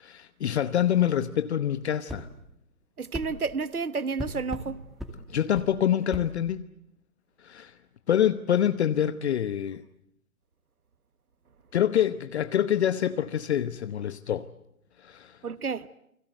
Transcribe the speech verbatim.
Y faltándome el respeto en mi casa. Es que no, no estoy entendiendo su enojo. Yo tampoco nunca lo entendí. Puedo, puedo entender que... Creo que, creo que ya sé por qué se, se molestó. ¿Por qué?